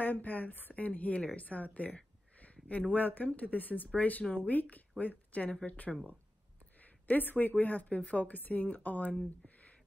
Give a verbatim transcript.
Empaths and healers out there, and welcome to this inspirational week with Jennifer Trimble. This week we have been focusing on